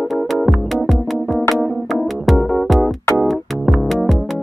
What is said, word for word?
(no speech)